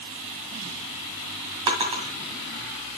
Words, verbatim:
(no speech)